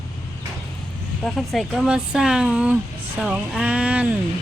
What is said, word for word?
ป้าคำใสก็มาสั่งสองอัน